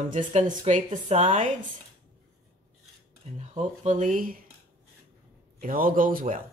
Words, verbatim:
I'm just going to scrape the sides and hopefully it all goes well.